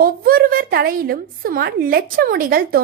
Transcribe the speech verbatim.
ஒவ்வொருவர் தலையிலும் சுமார் லட்ச முடிகள் தோன்றும்.